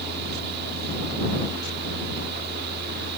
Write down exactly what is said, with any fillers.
(no speech)